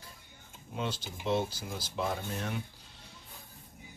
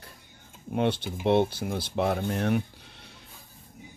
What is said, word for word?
most of the bolts in this bottom end.